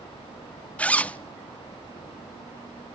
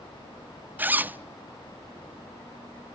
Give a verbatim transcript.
(no speech)